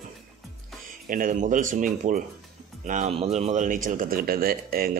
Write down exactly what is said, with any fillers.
எனது முதல் swimming pool, நான் முதல் முதல் நீச்சல் கற்றுக்கிட்டது எங்கள்